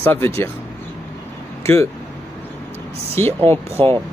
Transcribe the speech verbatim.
Ça veut dire que si on prend